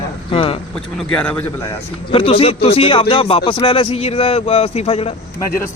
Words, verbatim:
ਹਾਂ ਕੁਝ ਮੈਨੂੰ ਗਿਆਰਾਂ ਵਜੇ ਬੁਲਾਇਆ ਸੀ। ਫਿਰ ਤੁਸੀਂ ਤੁਸੀਂ ਆਪਦਾ ਵਾਪਸ ਲੈ ਲਿਆ ਸੀ ਜੀ ਇਹਦਾ ਅਸਤੀਫਾ ਜਿਹੜਾ? ਮੈਂ ਜਿਹੜਾ